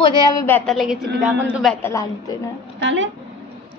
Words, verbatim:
বোঝা যাবে ব্যথা লেগেছে কিনা, এখন তো ব্যথা লাগছে না। তাহলে